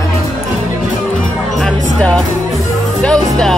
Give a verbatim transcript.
and stuff. So stuff.